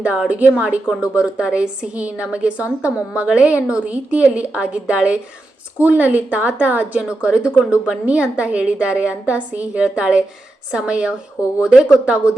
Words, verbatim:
ಅಡುಗೆ ಮಾಡಿಕೊಂಡು ಬರುತ್ತಾರೆ. ಸಿಹಿ ನಮಗೆ ಸ್ವಂತ ಮೊಮ್ಮಗಳೇ ಎನ್ನೋ ರೀತಿಯಲ್ಲಿ ಆಗಿದ್ದಾಳೆ. ಸ್ಕೂಲ್ನಲ್ಲಿ ತಾತ ಅಜ್ಜನ್ನು ಕರೆದುಕೊಂಡು ಬನ್ನಿ ಅಂತ ಹೇಳಿದ್ದಾರೆ ಅಂತ ಸಿಹಿ ಹೇಳ್ತಾಳೆ. ಸಮಯ ಹೋಗೋದೇ ಗೊತ್ತಾಗೋದಿಲ್ಲ.